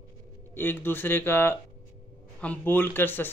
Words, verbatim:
एक दूसरे का हम बोल कर